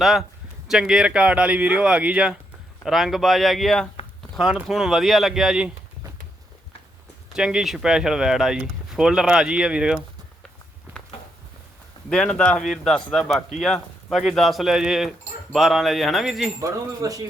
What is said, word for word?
ਚੰਗੇ ਰਿਕਾਰਡ ਵਾਲੀ ਵੀਡੀਓ ਆ ਗਈ ਜਾਂ ਰੰਗਬਾਜ਼ ਆ ਗਿਆ ਥਣ ਥੁਣ ਵਧੀਆ ਲੱਗਿਆ ਜੀ ਚੰਗੀ ਸਪੈਸ਼ਲ ਵੈੜ ਆ ਜੀ ਫੁੱਲ ਰਾਜੀ ਆ ਵੀਰੋ ਦਿਨ ਦਸ ਵੀਰ ਦੱਸਦਾ ਬਾਕੀ ਆ ਬਾਕੀ ਦਸ ਲੈ ਜੇ ਬਾਰਾਂ ਲੈ ਜੇ ਹਨਾ ਵੀਰ ਜੀ ਬਣੂ ਵੀ ਵਸ਼ੀ